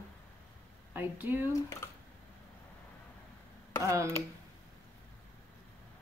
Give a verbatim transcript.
I do um,